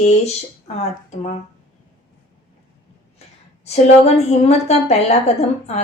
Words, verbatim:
देश आत्मा। स्लोगन हिम्मत का पहला कदम